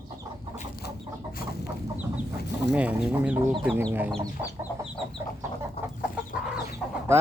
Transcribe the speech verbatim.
แม่นี้ไม่รู้เป็นยังไง